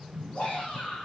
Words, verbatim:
Wow